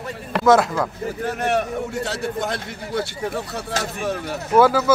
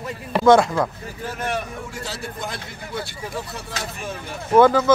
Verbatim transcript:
مرحبا. انا وليت عندك في واحد الفيديوهات شفت ثلاث خطرات وانا